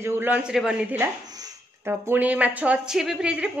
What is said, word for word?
जो लंच रे बनी थिला तो पुणी माछ अच्छी भी फ्रिज रे